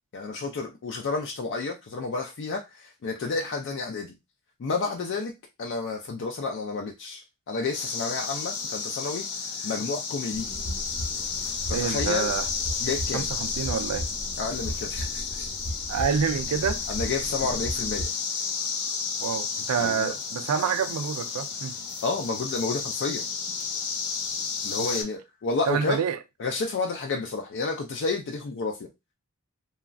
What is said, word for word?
يعني أنا شاطر وشطارة مش طبيعية، شطارة مُبالغ فيها من ابتدائي لحد تانية إعدادي. ما بعد ذلك أنا في الدراسة لأ، أنا ما جيتش، أنا جاي في ثانوية عامة تالتة ثانوي مجموع كوميدي. إيه أنت فتخيّل جايب كام؟ خمسة وخمسين والّا إيه؟ أقل من كده. أقل من كده؟ أنا جايب سبعة وأربعين في المِيّة. واو! أنت والله. بس أهم حاجة بمجهودك صح؟ إمم. آه، مجهود مجهودي حرفيًا. اللي هو يعني والله طب أنت وكمان ليه غشيت في بعض الحاجات بصراحة، يعني أنا كنت شايل تاريخ وجغرافيا.